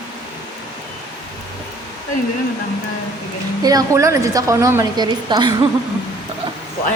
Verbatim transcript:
Ilang kulang na dyan sa kono, manikerista.